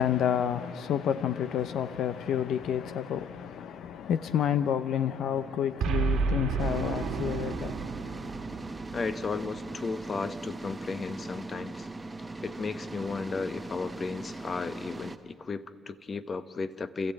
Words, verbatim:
than the supercomputers of a few decades ago. It's mind boggling how quickly things have accelerated. Uh, It's almost too fast to comprehend sometimes. It makes me wonder if our brains are even equipped to keep up with the pace.